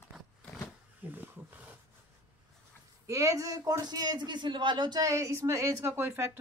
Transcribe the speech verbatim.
ये देखो, एज कौन सी एज की सिलवा लो, चाहे इसमें एज का कोई इफेक्ट